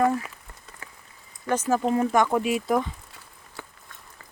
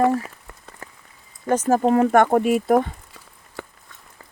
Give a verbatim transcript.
last na pumunta ako dito.